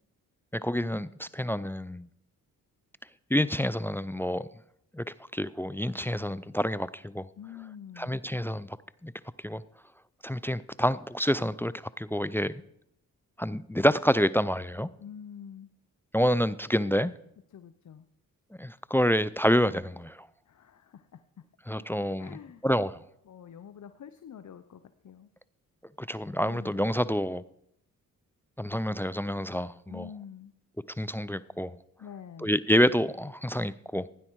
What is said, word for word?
네 거기는 스패너는 일 인칭에서는 뭐 이렇게 바뀌고 이 인칭에서는 좀 다르게 바뀌고 음. 삼 인칭에서는 바 이렇게 바뀌고 삼 인칭 단 복수에서는 또 이렇게 바뀌고 이게 한 네다섯 가지가 있단 말이에요. 음. 영어는 두 갠데 그쵸, 그쵸. 예 그걸 다 외워야 되는 거예요. 그래서 좀 어려워요. 어 영어보다 훨씬 어려울 것 같아요. 그쵸. 그럼 아무래도 명사도 남성 명사, 여성 명사 뭐 음. 또 중성도 있고 네. 또 예 예외도 항상 있고